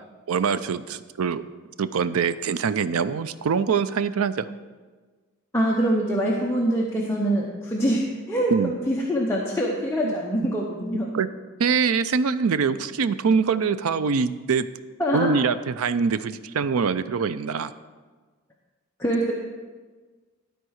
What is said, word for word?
얼마를 주 줄 줄 건데 괜찮겠냐고 그런 건 상의를 하죠. 아 그럼 이제 와이프분들께서는 굳이 음. 비상금 자체가 필요하지 않는 거군요. 그 제 생각엔 그래요. 굳이 뭐 돈 관리를 다 하고 이 내 돈이 앞에 다 있는데 굳이 비상금을 만들 필요가 있나. 그